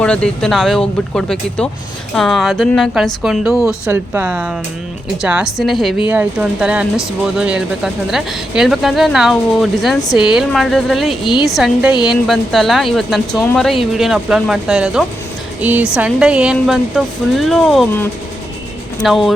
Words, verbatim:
ಕೊಡೋದಿತ್ತು, ನಾವೇ ಹೋಗ್ಬಿಟ್ಟು ಕೊಡಬೇಕಿತ್ತು. ಅದನ್ನು ಕಳಿಸ್ಕೊಂಡು ಸ್ವಲ್ಪ ಜಾಸ್ತಿನೇ ಹೆವಿ ಆಯಿತು ಅಂತಲೇ ಅನ್ನಿಸ್ಬೋದು. ಹೇಳ್ಬೇಕಂತಂದರೆ ಹೇಳ್ಬೇಕಂದ್ರೆ ನಾವು ಡಿಸೈನ್ ಸೇಲ್ ಮಾಡಿರೋದ್ರಲ್ಲಿ ಈ ಸಂಡೇ ಏನು ಬಂತಲ್ಲ, ಇವತ್ತು ನಾನು ಸೋಮವಾರ ಈ ವಿಡಿಯೋನ ಅಪ್ಲೋಡ್ ಮಾಡ್ತಾ ಇರೋದು. ಈ ಸಂಡೇ ಏನು ಬಂತು ಫುಲ್ಲು ನಾವು